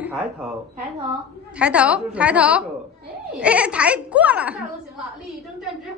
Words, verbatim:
抬头，抬头，抬头，抬头，哎，抬过了。下都行了，立正站直。